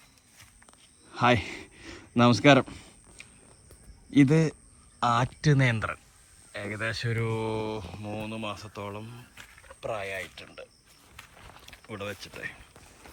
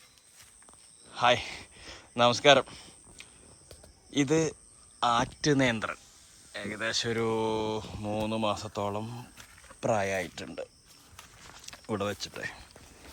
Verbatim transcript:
Hi, നമസ്കാരം. ഇത് ആറ്റുനേന്ത്രൻ ഏകദേശം ഒരു മൂന്ന് മാസത്തോളം പ്രായമായിട്ടുണ്ട് ഇവിടെ വെച്ചിട്ട്.